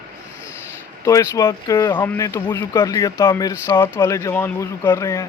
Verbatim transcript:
तो इस वक्त हमने तो वज़ू कर लिया था, मेरे साथ वाले जवान वज़ू कर रहे हैं।